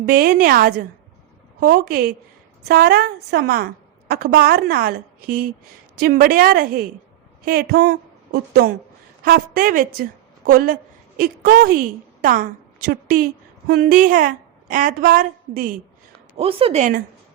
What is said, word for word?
ਬੇਨਿਆਜ਼ ਹੋ ਕੇ ਸਾਰਾ ਸਮਾਂ ਅਖਬਾਰ ਨਾਲ ਹੀ ਚਿੰਬੜਿਆ ਰਹੇ। ਹੇਠੋਂ ਉੱਤੋਂ ਹਫ਼ਤੇ ਵਿੱਚ ਕੁੱਲ ਇੱਕੋ ਹੀ ਤਾਂ ਛੁੱਟੀ ਹੁੰਦੀ ਹੈ, ਐਤਵਾਰ ਦੀ। ਉਸ ਦਿਨ